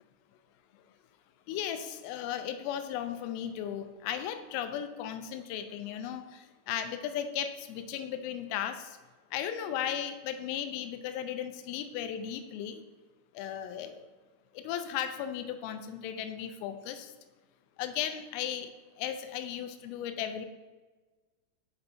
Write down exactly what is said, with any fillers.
Yes, uh, it was long for me too. I had trouble concentrating, you know, uh, because I kept switching between tasks. I don't know why, but maybe because I didn't sleep very deeply, uh, it was hard for me to concentrate and be focused. Again, I as I used to do it every